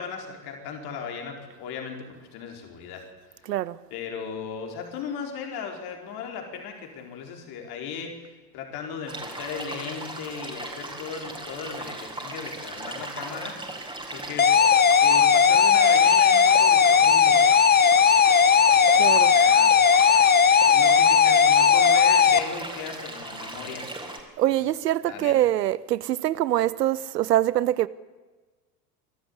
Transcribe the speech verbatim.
van a acercar tanto a la ballena, pues, obviamente por cuestiones de seguridad. Claro. Pero, o sea, tú nomás vela, o sea, no vale la pena que te molestes ahí tratando de enfocar el lente y hacer todo el, todo el ejercicio de calmar la cámara, porque el pasar de una ballena es todo el Oye, ¿y es cierto que, que existen como estos, o sea, haz de cuenta que